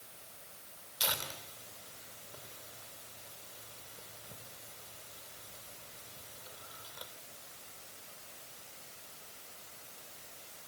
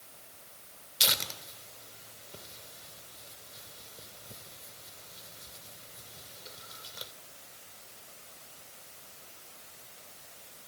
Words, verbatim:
(no speech)